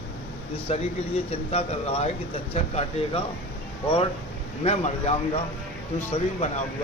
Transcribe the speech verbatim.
जो शरीर के लिए चिंता कर रहा है कि तक्षक काटेगा और मैं मर जाऊंगा, तुम शरीर बना हुआ